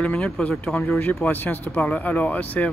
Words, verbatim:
Le manuel post-doctorat en biologie pour la science te parle. Alors, c'est